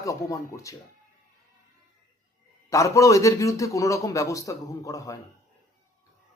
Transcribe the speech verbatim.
অপমান করছে না, তারপরেও এদের বিরুদ্ধে কোনো রকম ব্যবস্থা গ্রহণ করা হয় না।